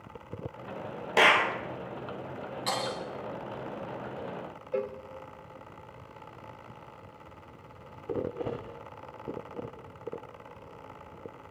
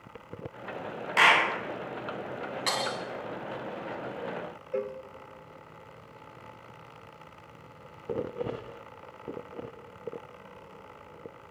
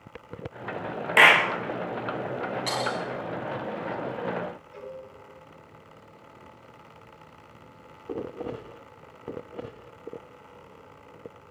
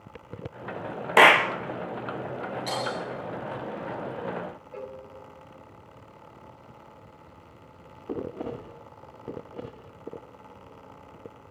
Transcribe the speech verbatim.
(no speech)